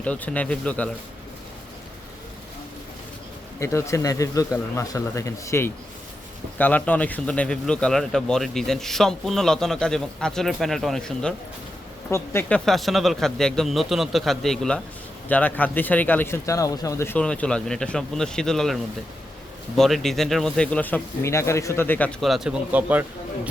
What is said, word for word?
এটা হচ্ছে navy blue colour, এটা হচ্ছে নেভি ব্লু কালার। মাশাআল্লাহ দেখেন সেই কালারটা অনেক সুন্দর, নেভি ব্লু কালার। এটা বডির ডিজাইন সম্পূর্ণ লতানো কাজ এবং আঁচলের প্যানেলটা অনেক সুন্দর। প্রত্যেকটা ফ্যাশনেবল খাদ্য, একদম নতুনত্ব খাদ্য এগুলা। যারা খাদ্য শাড়ি কালেকশন চান অবশ্যই আমাদের শোরুমে চলে আসবেন। এটা সম্পূর্ণ সিঁদুর লালের মধ্যে, বডির ডিজাইনের মধ্যে এগুলো সব মিনাকারি সুতা দিয়ে কাজ করা আছে এবং কপার